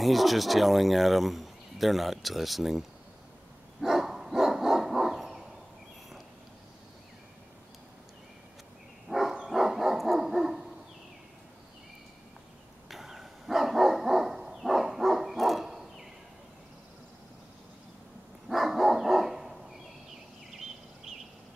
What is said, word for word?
He's just yelling at them. They're not listening.